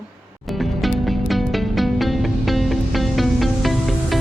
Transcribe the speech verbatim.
(no speech)